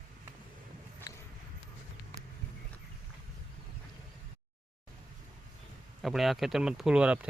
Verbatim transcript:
આપણે આ ખેતરમાં ફૂલ વરાપ